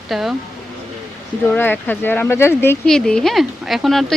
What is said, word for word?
একটা জোড়া এক হাজার। আমরা জাস্ট দেখিয়ে দিই, হ্যাঁ, এখন আর তো